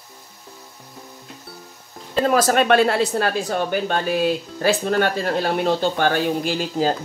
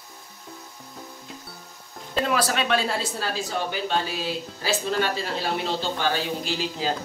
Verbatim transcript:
Yan mga sangkay, bali naalis na natin sa oven. Bali rest muna natin ng ilang minuto para yung gilid niya